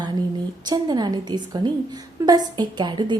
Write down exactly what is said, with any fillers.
రాణిని చందనాన్ని తీసుకొని బస్ ఎక్కాడు.